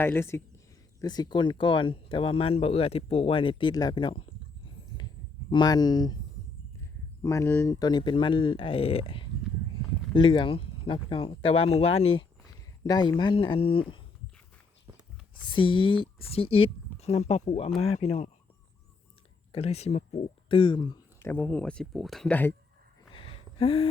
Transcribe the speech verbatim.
หรือสิหรือสิก้นก้อนแต่ว่ามันบ่เอื้อที่ปลูกไว้ในติดแล้วพี่น้องมันมันตัวนี้เป็นมันไอเหลืองนะพี่น้องแต่ว่าเมื่อวานนี้ได้มันอันสีสีอิฐน้ำปลาปูอามาพี่น้องก็เลยสิมาปลูกตื่มแต่บ่ฮู้ว่าสิปลูกทางใด